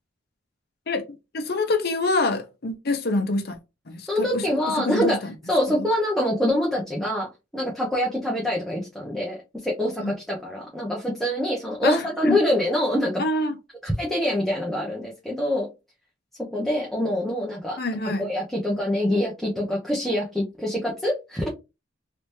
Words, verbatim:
え、で、その時は、レストランどうしたんです？その時は、なんか、そう、そこはなんかもう子供たちが、なんかたこ焼き食べたいとか言ってたんで、せ大阪来たから、なんか普通にその大阪グルメのなんかカフェテリアみたいなのがあるんですけど、そこでおのおのなんかたこ焼きとかネギ焼きとか串焼き、串カツ